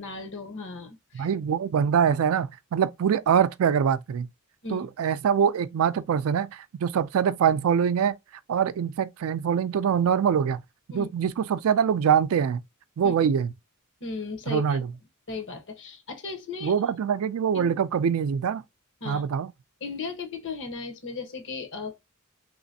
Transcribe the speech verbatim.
Ronaldo, हाँ। भाई वो बंदा ऐसा है ना, मतलब पूरे अर्थ पे अगर बात करें तो हम्म। ऐसा वो एकमात्र पर्सन है जो सबसे ज्यादा फैन फॉलोइंग है। और इनफैक्ट फैन फॉलोइंग तो, तो नॉर्मल हो गया, जो हम्म। जिसको सबसे ज्यादा लोग जानते हैं वो हम्म। वही है, हम्म, सही बात। रोनाल्डो। सही बात है। अच्छा, इसमें वो बात अलग है कि वो वर्ल्ड कप कभी नहीं जीता। हाँ हाँ, बताओ। इंडिया के भी तो है ना इसमें, जैसे कि